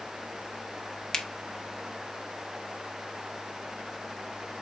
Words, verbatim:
(no speech)